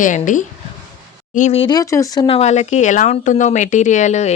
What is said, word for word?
చేయండి. ఈ వీడియో చూస్తున్న వాళ్ళకి ఎలా ఉంటుందో మెటీరియల్